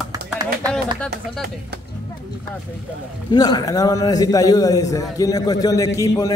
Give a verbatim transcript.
Soltate, soltate, soltate. No, la Nava no necesita ayuda, dice. Aquí no es cuestión de equipo.